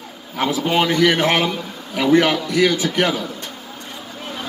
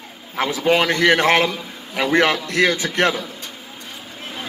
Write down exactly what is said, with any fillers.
I was born here in Harlem, and we are here together.